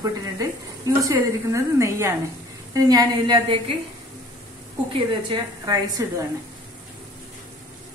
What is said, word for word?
ഇട്ടിട്ടുണ്ട്. യൂസ് ചെയ്തിരിക്കുന്നത് നെയ്യാണ്. ഇനി ഞാൻ ഇതിനകത്തേക്ക് കുക്ക് ചെയ്ത് വെച്ച റൈസ് ഇടുകയാണ്.